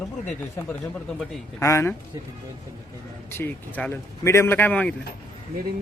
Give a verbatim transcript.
शंभर शंभर तंबटी हा ना. ठीक आहे चालेल. मीडियमला काय मागितलं? मीडियम